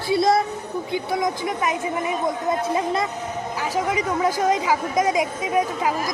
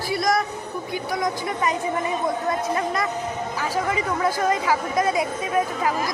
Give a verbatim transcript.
ছিল খুব কীর্তন হচ্ছিল, তাই সেখানে বলতে পারছিলাম না। আশা করি তোমরা সবাই ঠাকুরটাকে দেখতে পেয়েছো। ঠাকুরকে